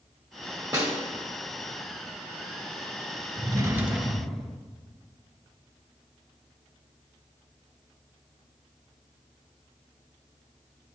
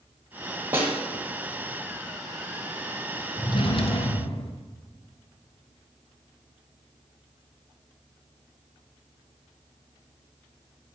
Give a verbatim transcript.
(no speech)